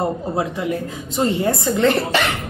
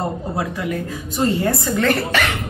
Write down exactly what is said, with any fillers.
वरतले. So हे सगळे